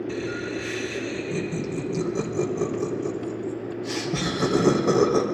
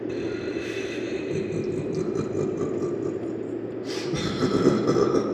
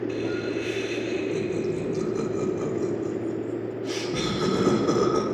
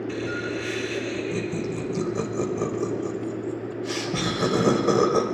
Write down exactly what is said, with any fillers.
(no speech)